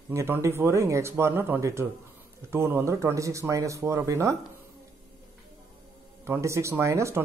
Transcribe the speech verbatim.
இங்கே twenty four, இங்கே X பார்னா twenty two, டூன்னு வந்துடும். டுவெண்ட்டி சிக்ஸ் மைனஸ் ஃபோர் அப்படின்னா டுவெண்ட்டி சிக்ஸ் மைனஸ்